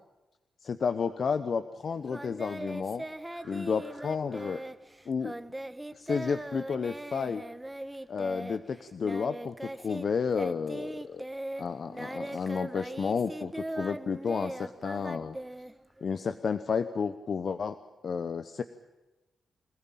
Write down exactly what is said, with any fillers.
Cet avocat doit prendre tes arguments, il doit prendre ou saisir plutôt les failles euh, des textes de loi pour te trouver euh, un, un, un empêchement ou pour te trouver plutôt un certain, euh, une certaine faille pour pouvoir euh,